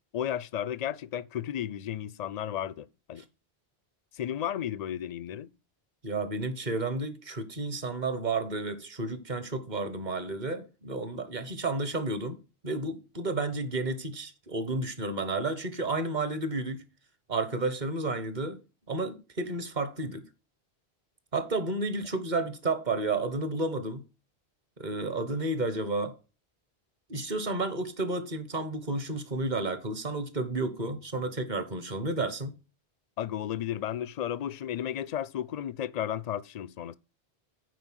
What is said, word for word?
O yaşlarda gerçekten kötü diyebileceğim insanlar vardı. Hani senin var mıydı böyle deneyimlerin? Ya benim çevremde kötü insanlar vardı, evet. Çocukken çok vardı mahallede ve ondan ya hiç anlaşamıyordum. Ve bu bu da bence genetik olduğunu düşünüyorum ben hala. Çünkü aynı mahallede büyüdük. Arkadaşlarımız aynıydı ama hepimiz farklıydık. Hatta bununla ilgili çok güzel bir kitap var ya. Adını bulamadım. Ee, adı neydi acaba? İstiyorsan ben o kitabı atayım, tam bu konuştuğumuz konuyla alakalı. Sen o kitabı bir oku, sonra tekrar konuşalım. Ne dersin? Aga olabilir. Ben de şu ara boşum. Elime geçerse okurum. Tekrardan tartışırım sonra.